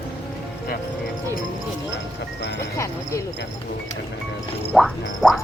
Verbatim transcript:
ครับเห็นขับตาแข็งเมื่อกี้หลุดแข็งดูแข็งดู